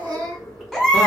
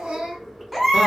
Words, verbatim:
(no speech)